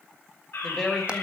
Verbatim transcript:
The very thing